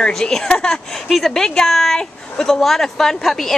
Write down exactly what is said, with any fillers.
energy. He's a big guy with a lot of fun puppy energy.